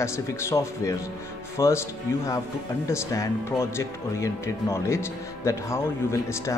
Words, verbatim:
specific softwares. First, you have to understand project oriented knowledge, that how you will establish